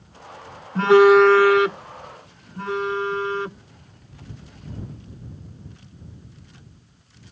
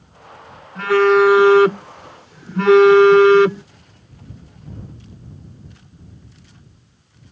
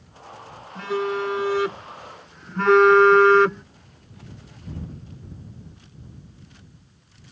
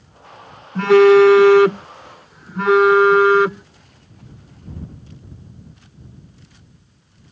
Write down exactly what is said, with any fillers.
(no speech)